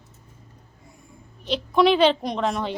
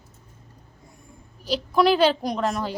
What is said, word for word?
এক্ষুনি ফের কুঁকড়ানো হয়ে